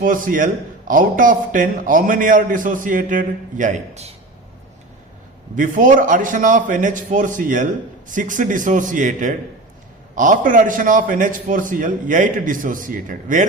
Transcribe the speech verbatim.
dissocial. Out of ten, how many are dissociated? eight. Before addition of N H four C l, six dissociated. After addition of N H four C l, eight dissociated. Where